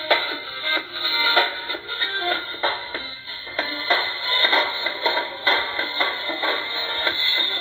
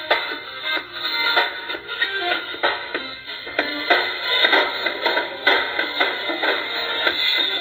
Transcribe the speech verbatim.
(no speech)